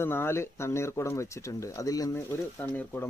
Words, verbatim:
നാല് തണ്ണീർക്കുടം വെച്ചിട്ടുണ്ട്. അതിൽ നിന്ന് ഒരു തണ്ണീർക്കുടം